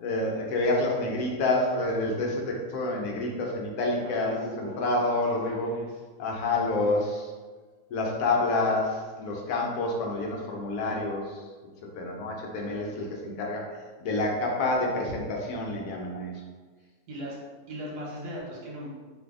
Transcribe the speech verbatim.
eh, que veas las negritas, el, ese texto en negritas, en itálicas, centrado, los digo, ajá, los, las tablas, los campos cuando llenas formularios, etcétera, ¿no? H T M L es el que se encarga de la capa de presentación, le llaman a eso. Y las, y las bases de datos que no